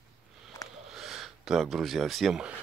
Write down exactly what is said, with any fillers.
Так, друзья, всем